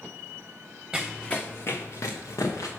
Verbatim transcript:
(no speech)